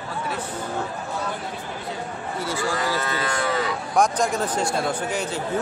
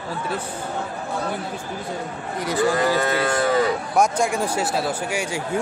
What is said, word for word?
উনত্রিশ বাচ্চার কিন্তু শেষ নেই দর্শক, এই যে